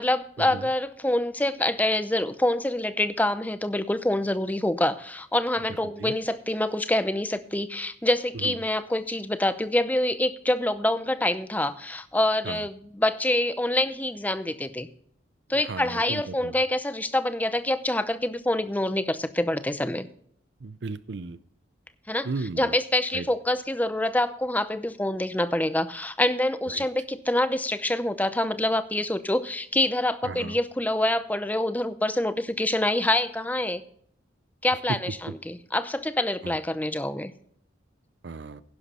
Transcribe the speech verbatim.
मतलब हुँ, हुँ। अगर फ़ोन से अटैच ज़रू फ़ोन से रिलेटेड काम है तो बिल्कुल फ़ोन ज़रूरी होगा और वहाँ मैं टोक भी डेफ़िनिटली। नहीं सकती, मैं कुछ कह भी नहीं सकती। जैसे हुँ, कि हुँ। मैं आपको एक चीज़ बताती हूँ कि अभी एक जब लॉकडाउन का टाइम था और हाँ। बच्चे ऑनलाइन ही एग्ज़ाम देते थे। तो एक हाँ, ये तो पढ़ाई और फ़ोन इम्पोर्टेंट का है। एक ऐसा रिश्ता बन गया था कि आप चाह कर के भी फ़ोन इग्नोर नहीं कर सकते पढ़ते समय। बिल्कुल। है ना? जहाँ हुँ, पे स्पेशली राइट। फ़ोकस की ज़रूरत है, आपको वहाँ पे भी फ़ोन देखना पड़ेगा। एंड देन उस टाइम पे राइट। कितना डिस्ट्रैक्शन होता था, मतलब आप ये सोचो कि इधर आपका हाँ, हाँ। पीडीएफ खुला हुआ है, आप पढ़ रहे हो, उधर ऊपर से नोटिफ़िकेशन आई, हाय कहाँ है? क्या प्लान है शाम के? आप सबसे पहले हाँ, रिप्लाई करने जाओगे। हाँ।